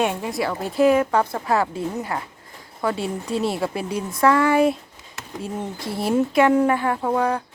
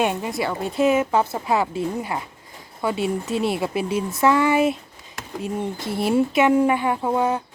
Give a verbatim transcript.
แป้งจังสิเอาไปเทปรับสภาพดินค่ะเพราะดินที่นี่ก็เป็นดินทรายดินขี้หินแก่นนะคะเพราะว่า